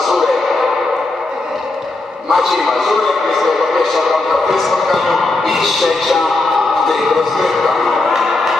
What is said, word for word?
Mazurek. Maciej Mazurek jest jego pierwsza bramka w tym spotkaniu i trzecia w tych rozgrywkach.